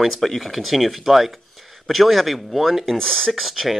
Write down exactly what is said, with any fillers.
points, but you can continue if you'd like. But you only have a one in six chance